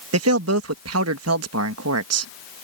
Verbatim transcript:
They fail both with powdered feldspar and quartz.